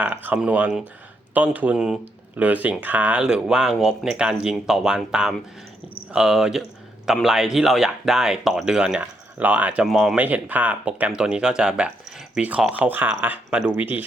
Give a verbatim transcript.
คำนวณต้นทุนหรือสินค้าหรือว่างบในการยิงต่อวันตามเอ่อกำไรที่เราอยากได้ต่อเดือนเนี่ยเราอาจจะมองไม่เห็นภาพโปรแกรมตัวนี้ก็จะแบบวิเคราะห์คร่าวๆอ่ะมาดูวิธี